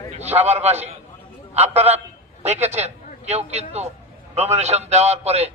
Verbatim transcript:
সাভারবাসী আপনারা দেখেছেন কেউ কিন্তু নমিনেশন দেওয়ার পরে